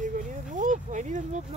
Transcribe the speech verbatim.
I need to move. I need to move.